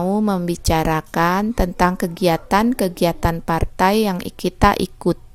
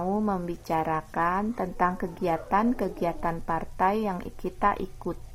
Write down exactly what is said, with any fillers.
membicarakan tentang kegiatan-kegiatan partai yang kita ikut.